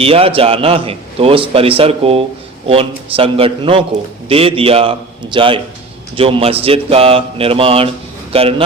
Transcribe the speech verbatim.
किया जाना है तो उस परिसर को उन संगठनों को दे दिया जाए जो मस्जिद का निर्माण करना